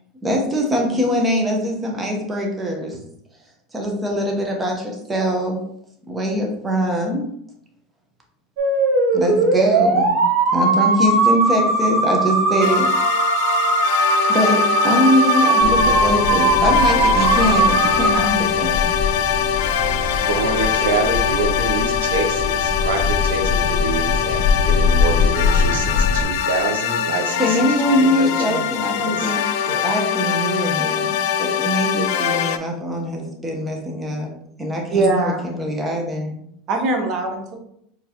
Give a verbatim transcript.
Let's do some Q and A. Let's do some icebreakers. Tell us a little bit about yourself, where you're from. Let's go. I'm from Houston, Texas. I just said it. But um, yeah, beautiful voices. That's nice if you can. If you cannot understand. Born in Cali, grew up in East Texas, Crockett, Texas, to be exact. Been in the mortgage industry since two thousand. Can anyone hear yourself? Can I pretend? I can hear you. But it may just be me. My phone has been messing up. And I can't hear Yeah, Kimberly either. I hear him loud and clear.